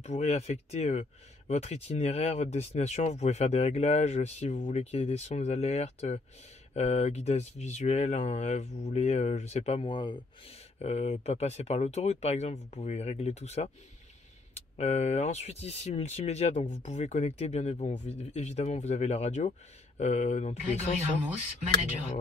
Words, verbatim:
pourrait affecter euh, votre itinéraire, votre destination. Vous pouvez faire des réglages euh, si vous voulez qu'il y ait des sons, des alertes, euh, guidage visuel, hein, vous voulez, euh, je sais pas moi, euh, euh, pas passer par l'autoroute par exemple, vous pouvez régler tout ça. Euh, ensuite ici multimédia, donc vous pouvez connecter bien bon, évidemment vous avez la radio euh, dans tous les sens. Hein. Ramos, manager.